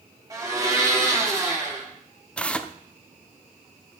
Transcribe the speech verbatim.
(no speech)